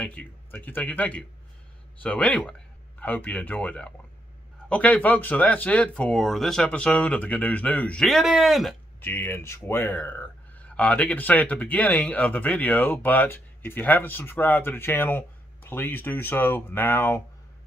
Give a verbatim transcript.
Thank you. Thank you, thank you, thank you. So anyway, hope you enjoyed that one. Okay, folks, so that's it for this episode of the Good News News. G N N! G N Square. I didn't get to say at the beginning of the video, but if you haven't subscribed to the channel, please do so now.